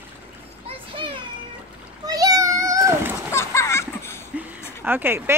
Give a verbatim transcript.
It's here for you. Okay, baby.